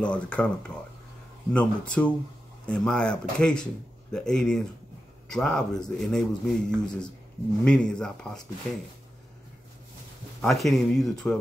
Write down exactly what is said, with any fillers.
larger counterpart. Number two, in my application, the eight inch drivers enables me to use as many as I possibly can. I can't even use a twelve